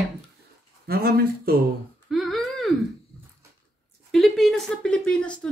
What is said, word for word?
Nakamis to. Mm-mm. Pilipinas na Pilipinas to.